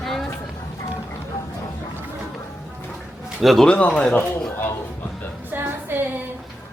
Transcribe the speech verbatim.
야 노래나 하나 해라.